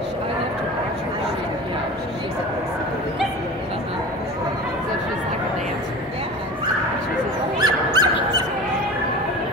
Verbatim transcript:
(no speech)